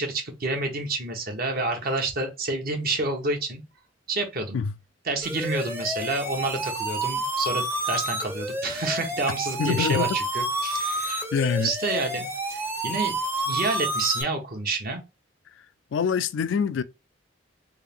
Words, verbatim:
dışarı çıkıp giremediğim için mesela ve arkadaş da sevdiğim bir şey olduğu için şey yapıyordum. Derse girmiyordum mesela. Onlarla takılıyordum. Sonra dersten kalıyordum. Devamsızlık diye bir şey var çünkü. Yani. İşte yani yine iyi halletmişsin ya okulun işine. Vallahi işte dediğim gibi